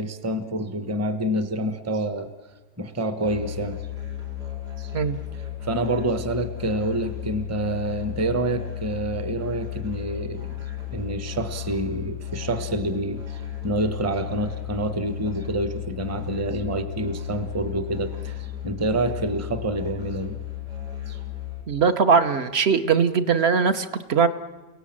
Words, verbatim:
ستانفورد والجامعات دي منزلة محتوى محتوى كويس يعني. مم. فانا برضو اسالك اقول لك انت انت ايه رايك ايه رايك ان ان الشخص ي- في الشخص اللي بي انه يدخل على قناه قنوات اليوتيوب وكده ويشوف الجامعات اللي هي ام اي تي وستانفورد وكده. انت ايه رايك في الخطوه اللي بيعملها دي؟ ده طبعا شيء جميل جدا، لأن أنا نفسي كنت بعمل